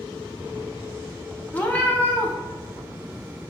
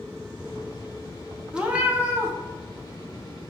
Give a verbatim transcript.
(no speech)